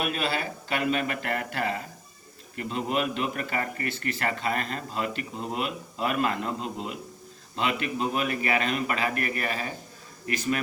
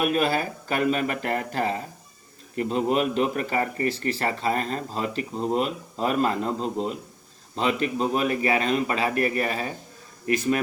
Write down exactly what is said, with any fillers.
जो है कल मैं बताया था कि भूगोल दो प्रकार की इसकी शाखाएं हैं, भौतिक भूगोल और मानव भूगोल। भौतिक भूगोल ग्यारहवीं में पढ़ा दिया गया है। इसमें